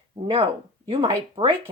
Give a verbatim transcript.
No, you might break it.